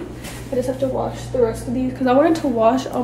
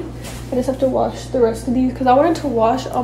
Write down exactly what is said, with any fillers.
I just have to wash the rest of these because I wanted to wash um,